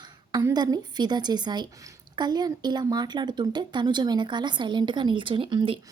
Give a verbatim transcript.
అందరినీ ఫిదా చేశాయి. కళ్యాణ్ ఇలా మాట్లాడుతుంటే తనుజ వెనకాల సైలెంట్గా నిల్చొని ఉంది.